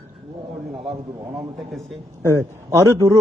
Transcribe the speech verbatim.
Bu orijinal Arı Duru. Onu mu tekesi? Evet. Arı Duru.